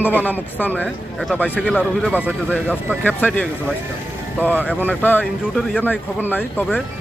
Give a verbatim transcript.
নামক স্থানে একটা বাইসাইকেল আরোহীরে বাঁচাইতে যায়, গাছটা ক্যাপসাইড হয়ে গেছে বাইকটা। তো এমন একটা ইনজিউরির ইয়ে নাই, খবর নাই, তবে